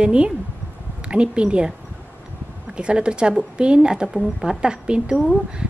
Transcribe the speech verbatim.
Ni, ini pin dia. Okey, kalau tercabut pin ataupun patah pin tu,